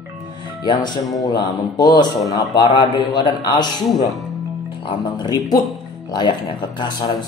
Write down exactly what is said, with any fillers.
yang semula mempesona para dewa dan asura telah mengeriput layaknya kekasaran